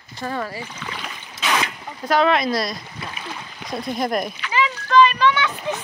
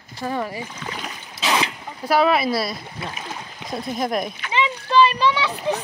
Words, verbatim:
Oh, it is. Is that alright in there? No. It's not too heavy? No, my mum asked this